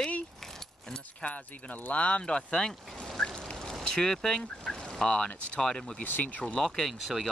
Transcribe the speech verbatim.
And this car's even alarmed, I think. Chirping. Oh, and it's tied in with your central locking, so we got